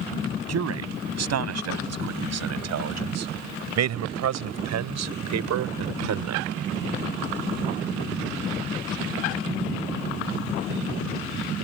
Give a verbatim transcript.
Curate, astonished at his quickness and intelligence, made him a present of pens, paper, and a penknife.